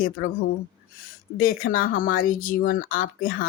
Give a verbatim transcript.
हे प्रभु, देखना हमारी जीवन आपके हाथ